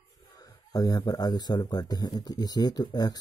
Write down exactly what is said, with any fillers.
अब यहाँ पर आगे सॉल्व करते हैं इसे, तो x